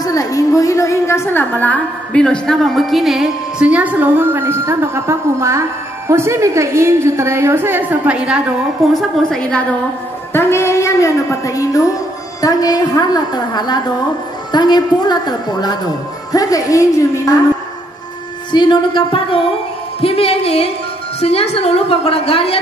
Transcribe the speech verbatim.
Sela ingo ilo inga sela malang bilosna ba mukine sunya selohon kanisita bakapa kuma Jose mika in jutare Jose sapa irado posa posa irado tange yan yan pata ilu tange hala ter halado tange pola ter polado hege in jumino sino kapado himienye sunya selulu pakora garia